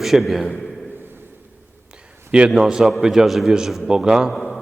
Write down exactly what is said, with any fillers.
w siebie. Jedna osoba powiedziała, że wierzy w Boga,